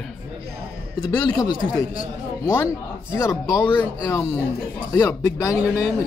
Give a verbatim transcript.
Its ability comes in two stages. One, you got a baller, um, you got a big bang in your name.